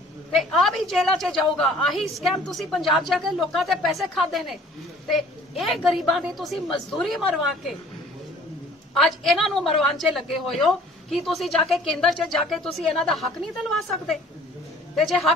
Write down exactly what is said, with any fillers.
ਤੇ ਆ ਵੀ ਜੇਲ੍ਹਾਂ 'ਚ ਜਾਊਗਾ। ਆਹੀ ਸਕੈਮ ਤੁਸੀਂ ਪੰਜਾਬ ਜਾ ਕੇ ਲੋਕਾਂ ਤੇ ਪੈਸੇ ਖਾਦੇ ਨੇ ਤੇ ਇਹ ਗਰੀਬਾਂ ਦੀ ਤੁਸੀਂ ਮਜ਼ਦੂਰੀ ਮਰਵਾ ਕੇ ਅੱਜ ਇਹਨਾਂ ਨੂੰ ਮਰਵਾਉਣ 'ਚ ਲੱਗੇ ਹੋਏ ਹੋ ਕਿ ਤੁਸੀਂ ਜਾ ਕੇ ਕੇਂਦਰ 'ਚ ਜਾ ਕੇ ਤੁਸੀਂ ਇਹਨਾਂ ਦਾ ਹੱਕ ਨਹੀਂ ਦਿਲਵਾ ਸਕਦੇ। ਤੇ ਜੇ